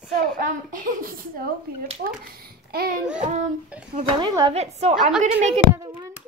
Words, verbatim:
So, um, it's so beautiful. And, um, I really love it. So, no, I'm, I'm going to make another one.